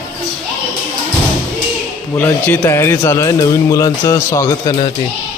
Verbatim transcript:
मुलांची तयारी चालू आहे नवीन मुलांचं स्वागत करण्यासाठी.